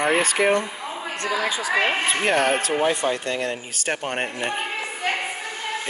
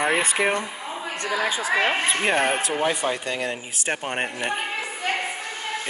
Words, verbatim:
Aria scale. Is it an actual scale? Yeah, it's a Wi-Fi thing, and then you step on it, and it